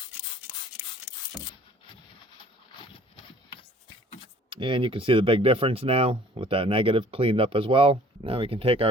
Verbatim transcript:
And you can see the big difference now with that negative cleaned up as well. Now we can take our